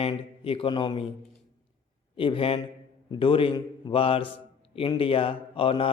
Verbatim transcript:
and economy. Even during wars, India honored